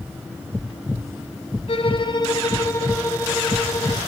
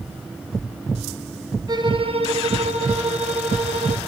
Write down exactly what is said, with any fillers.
(no speech)